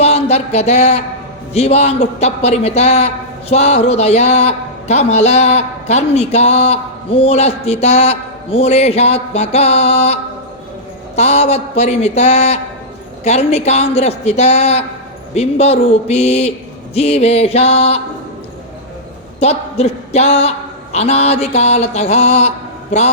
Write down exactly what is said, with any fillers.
ಜೀವಾಂತರ್ಗತ ಜೀವಾಂಗುಷ್ಟ ಪರಿಮಿತ ಸ್ವಹೃದಯ ಕಮಲ ಕರ್ಣಿಕಾ ಮೂಲಸ್ಥಿತ ಮೂಲೇಶಾತ್ಮಕ ತಾವತ್ ಪರಿಮಿತ ಕರ್ಣಿಕಾಂಗ್ರಸ್ಥಿತ ಬಿಂಬರೂಪಿ ಜೀವೇಶ ತದ್ದೃಷ್ಟ್ಯಾ ಅನಾದಿಕಾಲತಃ